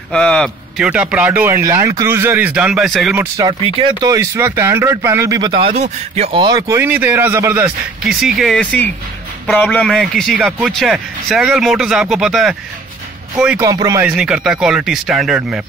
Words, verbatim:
uh, Toyota Prado and land cruiser is done by Sehgal Motors dot P के। तो इस वक्त एंड्रॉइड पैनल भी बता दूं कि और कोई नहीं दे रहा जबरदस्त, किसी के एसी प्रॉब्लम है, किसी का कुछ है, सेगल मोटर्स आपको पता है कोई कॉम्प्रोमाइज नहीं करता क्वालिटी स्टैंडर्ड में।